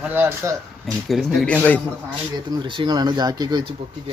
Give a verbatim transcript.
എനിക്കൊരു medium size സാധനം കയറ്റുന്ന ദൃശ്യങ്ങളാണ് ജാക്കിയൊക്കെ വെച്ച് പൊക്കി